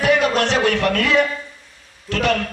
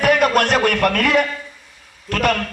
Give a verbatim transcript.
kuanzia kwenye familia tutam